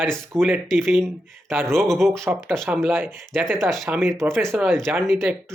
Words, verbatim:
তার স্কুলের টিফিন, তার রোগ ভোগ সবটা সামলায়, যাতে তার স্বামীর প্রফেশনাল জার্নিটা একটু